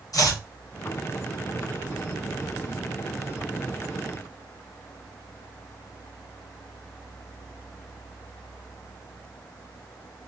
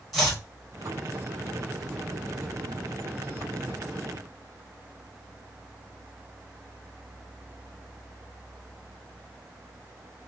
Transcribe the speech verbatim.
(no speech)